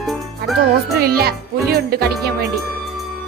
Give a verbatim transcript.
അടുത്ത ഹോസ്പിറ്റൽ ഇല്ല, പുലിയുണ്ട് കടിക്കാൻ വേണ്ടി.